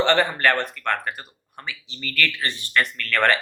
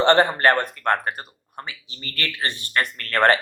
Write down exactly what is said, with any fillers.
तो अगर हम लेवल्स की बात करते हैं तो हमें इमीडिएट रेजिस्टेंस मिलने वाला है